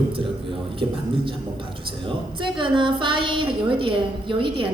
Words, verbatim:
더라고요. 이게 맞는지 한번 봐주세요. 这个呢发音有一点有一点